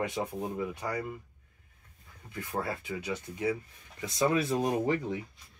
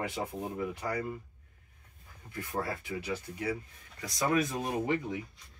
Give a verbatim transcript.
myself a little bit of time before I have to adjust again, because some of these are a little wiggly